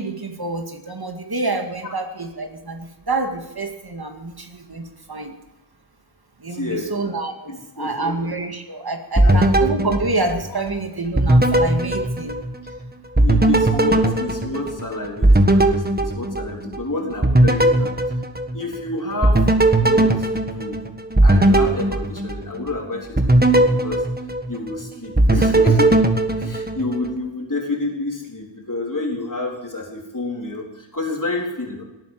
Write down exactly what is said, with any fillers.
looking forward to it. Omo, the day I go enter page like this, now that's the first thing I'm literally going to find. It will be so Seriously. nice. I am very sure. I, I can even from the way you are describing it alone, I'm salivating. It's worth it's worth salivating. Honestly, it's worth salivating. But one thing I will tell you is that if you have what you do and you have air conditioning, I wouldn't advise you to do it because you will sleep. you will you will definitely sleep because when you have this as a full meal, because it's very filling.